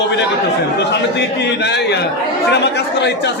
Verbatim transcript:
অভিনয় করতেছেন তো সামনে থেকে কি সিনেমা কাজ করার ইচ্ছা আছে?